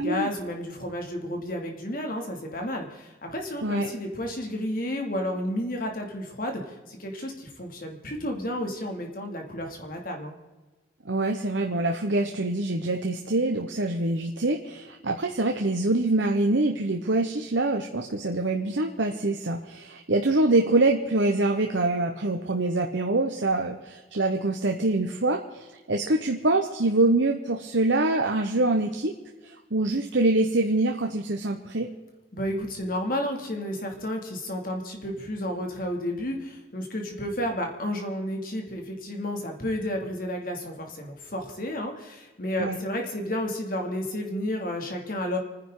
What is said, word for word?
gaz ou même du fromage de brebis avec du miel, hein, ça c'est pas mal. Après, sinon, tu as aussi Ouais. des pois chiches grillés ou alors une mini ratatouille froide. C'est quelque chose qui fonctionne plutôt bien aussi en mettant de la couleur sur la table, hein. Ouais, c'est vrai, bon, la fougasse, je te l'ai dit, j'ai déjà testé, donc ça, je vais éviter. Après, c'est vrai que les olives marinées et puis les pois chiches, là, je pense que ça devrait bien passer, ça. Il y a toujours des collègues plus réservés quand même après aux premiers apéros, ça, euh, je l'avais constaté une fois. Est-ce que tu penses qu'il vaut mieux pour cela un jeu en équipe ou juste les laisser venir quand ils se sentent prêts? Bah écoute, c'est normal hein, qu'il y en ait certains qui se sentent un petit peu plus en retrait au début. Donc ce que tu peux faire, bah, un jeu en équipe, effectivement, ça peut aider à briser la glace sans forcément forcer, hein. Mais euh, c'est Ouais. vrai que c'est bien aussi de leur laisser venir euh, chacun à leur